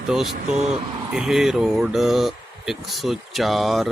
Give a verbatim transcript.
ਦੋਸਤੋ ਇਹ ਰੋਡ ਇੱਕ ਸੌ ਚਾਰ